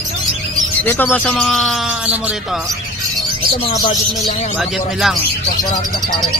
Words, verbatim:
Dito ba sa mga ano mo rito? Ito mga budget mo lang yan. Budget mo lang. Pagkurami ng pares.